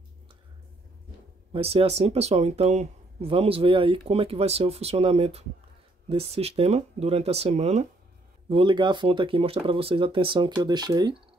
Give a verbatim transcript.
Vai ser assim, pessoal. Então, vamos ver aí como é que vai ser o funcionamento desse sistema durante a semana. Vou ligar a fonte aqui e mostrar para vocês a tensão que eu deixei.